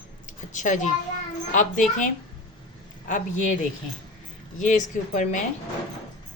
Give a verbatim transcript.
अच्छा जी, अब देखें, अब ये देखें, ये इसके ऊपर मैं